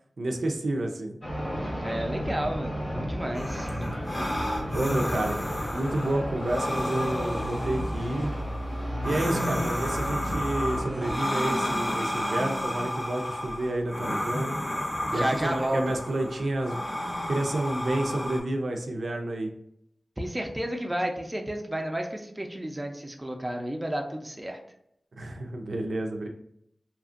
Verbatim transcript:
Inesquecível, assim. É legal, mano. Bom demais. Ô, meu cara, muito boa a conversa, mas eu vou ter que ir. E é isso, cara. Pra ver se a gente sobrevive a esse, esse inverno. Tomara que volte a chover aí na tua zona. Já, já volta. Que as minhas plantinhas cresçam bem, sobrevivam a esse inverno aí. Tem certeza que vai, tem certeza que vai. Ainda mais com esses fertilizantes que vocês colocaram aí, vai dar tudo certo. Beleza, Bri.